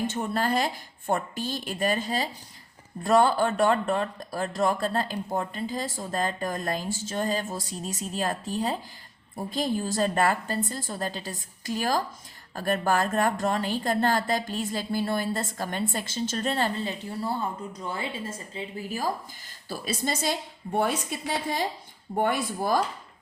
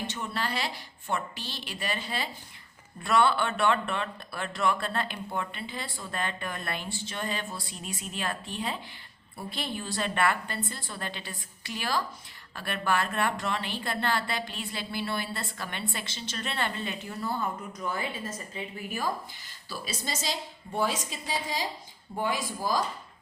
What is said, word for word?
छोड़ना है, फोर्टी इधर है, ड्रॉ और डॉट डॉट ड्रॉ करना इम्पॉर्टेंट है सो दैट लाइंस जो है वो सीधी सीधी आती है। Okay, use a dark pencil so that it is clear. अगर बार ग्राफ ड्रॉ नहीं करना आता है, please let me know in the comment section children, I will let you know how to draw it in a separate video. तो इसमें से boys कितने थे? बॉयज़ वर